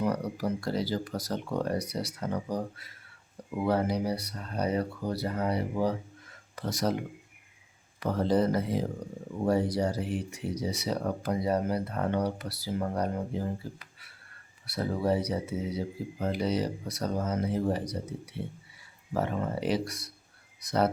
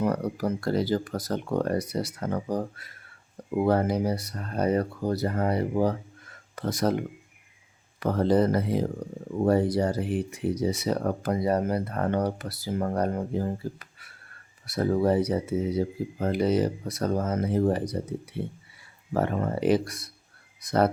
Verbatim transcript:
उत्पन्न करे जो फसल को ऐसे स्थानों पर उगाने में सहायक हो जहाँ वह फसल पहले नहीं उगाई जा रही थी। जैसे अब पंजाब में धान और पश्चिम बंगाल में गेहूं की फसल उगाई जाती है, जबकि पहले यह फसल वहाँ नहीं उगाई जाती थी। बारहवां, एक साथ